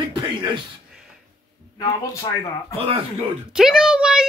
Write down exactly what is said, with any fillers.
big penis? No, I won't say that. Oh, that's good. Do you know why